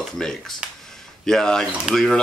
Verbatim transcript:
makes. Yeah, believe it or not,